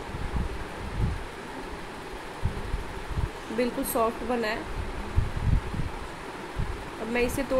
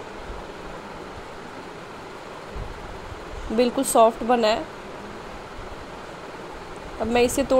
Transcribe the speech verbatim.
बिल्कुल सॉफ्ट बना है। अब मैं इसे तोड़